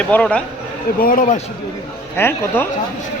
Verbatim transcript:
বড়টা এই বড়টা বাইশশো। হ্যাঁ কত?